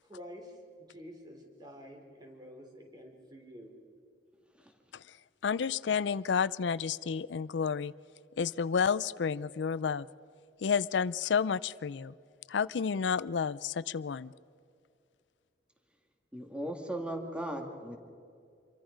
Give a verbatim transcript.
Christ Jesus died and rose again for you. Understanding God's majesty and glory is the wellspring of your love. He has done so much for you. How can you not love such a one? You also love God with